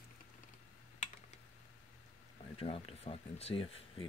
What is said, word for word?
I dropped a fucking see if he